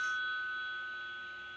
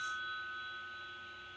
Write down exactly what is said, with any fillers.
(no speech)